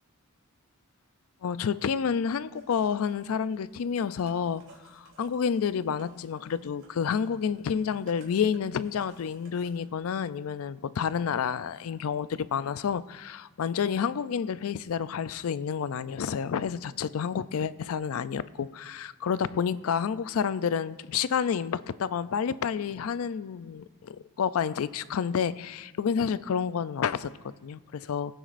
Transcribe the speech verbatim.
어 저 팀은 한국어 하는 사람들 팀이어서 한국인들이 많았지만 그래도 그 한국인 팀장들 위에 있는 팀장도 인도인이거나 아니면은 뭐 다른 나라인 경우들이 많아서 완전히 한국인들 페이스대로 갈 수 있는 건 아니었어요. 회사 자체도 한국계 회사는 아니었고. 그러다 보니까 한국 사람들은 좀 시간을 임박했다고 하면 빨리빨리 하는 거가 인제 익숙한데 여긴 사실 그런 건 없었거든요. 그래서